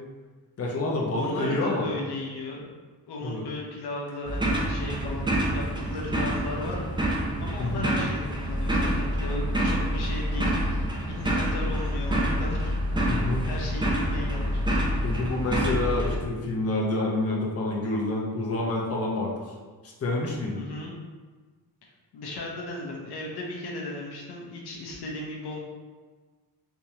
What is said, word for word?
Gerçi onlar da balıkla Onları yiyor da ama. böyle yiyor. Onu Hı. böyle pilavda hani şey yapalım yaptıkları zamanlar var. Ama onlar gerçekten çok bir şey değil. Bizim kadar olmuyor. Hı hı. Her şeyi iyi yapıyor. Peki bu mesela işte filmlerde, animelerde falan görülen bu ramen falan vardır. Hiç denemiş Hı miydin? hı. Dışarıda denedim. Evde bir kere denemiştim. Hiç istediğim gibi olmadı.